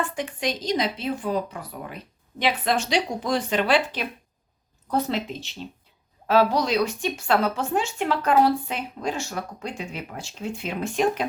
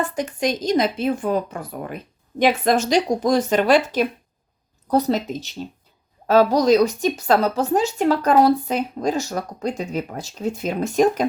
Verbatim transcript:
Пластик цей і напівпрозорий. Як завжди, купую серветки косметичні. Були ось ці саме по знижці макаронці, вирішила купити дві пачки від фірми Сілкен.